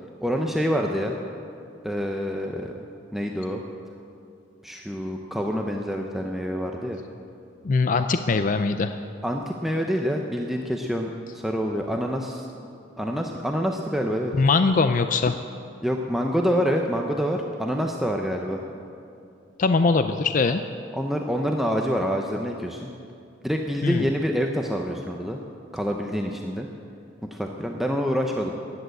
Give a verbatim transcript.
Oranın şeyi vardı ya. Ee, neydi o? Şu kavuna benzer bir tane meyve vardı ya. Hmm, antik meyve miydi? Antik meyve değil ya. Bildiğin kesiyorsun sarı oluyor. Ananas. Ananas Ananastı galiba, evet. Mango mu yoksa? Yok, mango da var, evet, mango da var. Ananas da var galiba. Tamam, olabilir. E? Onlar, onların ağacı var. Ağaçlarını ekiyorsun. Direkt bildiğin Hmm. yeni bir ev tasarlıyorsun orada. Kalabildiğin içinde. Mutfak falan. Ben ona uğraşmadım.